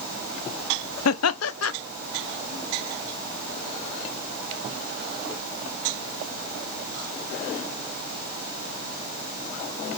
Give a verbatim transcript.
(no speech)